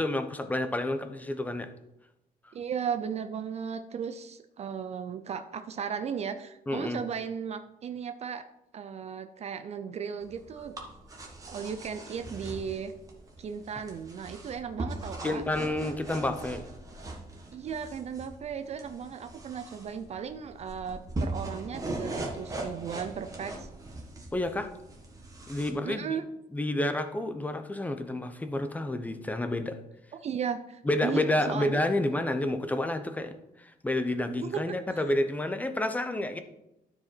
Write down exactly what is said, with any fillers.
Itu memang pusat belanja paling lengkap di situ kan ya? Iya, bener banget. Terus em, Kak, aku saranin ya, kamu Mm-mm. cobain mak ini apa eh, kayak ngegrill gitu, all you can eat di Kintan. Nah, itu enak banget tau Kak. Kintan kita buffet. Iya, Kintan buffet itu enak banget. Aku pernah cobain paling eh, per orangnya tiga ratus ribuan per pax. Oh ya kak? Di berarti di, Mm-mm. di daerahku dua ratusan loh kita buffet, baru tahu di sana beda. Oh iya, Beda iya beda soalnya bedanya di mana? Nanti mau coba lah itu kayak beda di daging kanya kah, atau beda di mana? Eh penasaran nggak?